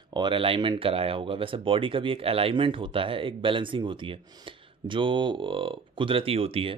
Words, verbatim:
और अलाइनमेंट कराया होगा। वैसे बॉडी का भी एक अलाइनमेंट होता है, एक बैलेंसिंग होती है जो कुदरती होती है।